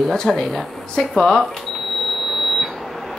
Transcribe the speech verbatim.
咗出嚟嘅，熄火。